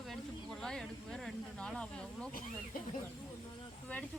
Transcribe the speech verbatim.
வெடிச்சு போடலாம் எடுக்கவே ரெண்டு நாள் அவள் எவ்வளோ பூ வெடிச்சு வெடிச்சு